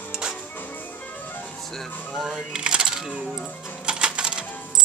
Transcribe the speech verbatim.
That's it. One, two.